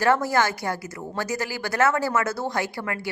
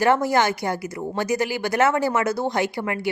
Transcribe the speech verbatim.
ಸಿದ್ದರಾಮಯ್ಯ ಆಯ್ಕೆಯಾಗಿದ್ರು. ಮಧ್ಯದಲ್ಲಿ ಬದಲಾವಣೆ ಮಾಡೋದು ಹೈಕಮಾಂಡ್ಗೆ